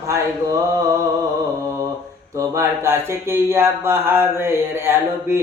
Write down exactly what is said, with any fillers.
ভাই গো তোমার কাছে কি বাহারের এলো